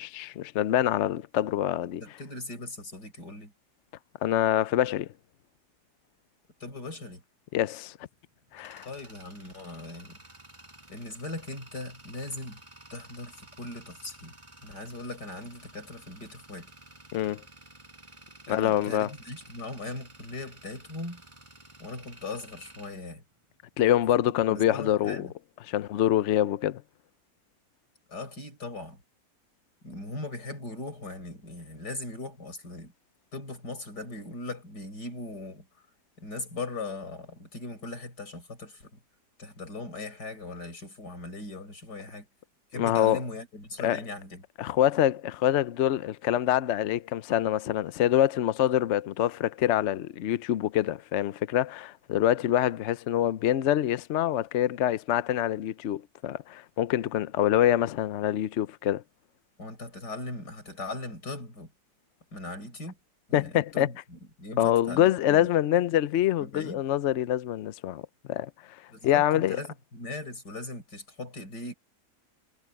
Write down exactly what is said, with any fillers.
مش مش ندمان على التجربة دي. انت بتدرس ايه بس يا صديقي؟ قول لي. انا في بشري. طب بشري. يس. طيب يا عم، آه، يعني بالنسبة لك انت لازم تحضر في كل تفصيل. انا عايز اقول لك انا عندي دكاترة في البيت اخواتي. امم. انا مالهم بقى؟ تقريبا عشت معاهم ايام الكلية بتاعتهم وانا كنت اصغر شوية يعني. هتلاقيهم برضو كانوا فبالنسبة لهم بيحضروا حاجة. عشان حضور وغياب وكده. آه، اكيد طبعا. هم بيحبوا يروحوا يعني, يعني لازم يروحوا اصلا. الطب في مصر ده بيقول لك بيجيبوا الناس بره، بتيجي من كل حتة عشان خاطر تحضر لهم اي حاجة، ولا يشوفوا عملية، ولا يشوفوا اي حاجة. ما يحبوا هو يتعلموا يعني المصري آه، العيني عندنا. اخواتك اخواتك دول الكلام ده عدى عليك كام سنة مثلا؟ بس هي دلوقتي المصادر بقت متوفرة كتير على اليوتيوب وكده، فاهم الفكرة؟ دلوقتي الواحد بيحس ان هو بينزل يسمع وبعد كده يرجع يسمعها تاني على اليوتيوب، فممكن تكون أولوية مثلا على اليوتيوب في كده. وانت هتتعلم هتتعلم طب من على اليوتيوب؟ يعني الطب ينفع فهو تتعلم جزء لازم ننزل فيه من والجزء بعيد؟ النظري لازم نسمعه، فاهم؟ هي بالظبط، انت عملية. لازم تمارس ولازم تحط ايديك